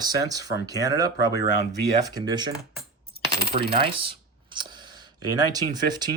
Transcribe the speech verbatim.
cents from Canada, probably around V F condition. So pretty nice. A nineteen fifteen